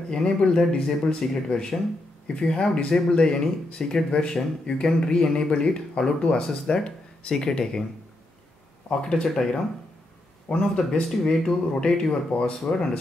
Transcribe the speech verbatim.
enable the disable secret version. If you have disabled the any secret version, you can re-enable it, allow to access that secret again. Architecture diagram. One of the best way to rotate your password and